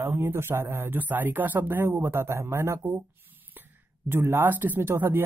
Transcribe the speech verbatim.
हुई है, तो जो सारिका शब्द है वो बताता है मैना को। जो लास्ट इसमें चौथा दिया